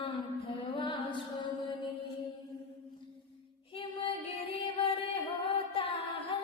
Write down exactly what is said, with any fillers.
आठवा श्रवणी हिमगिरीवर होता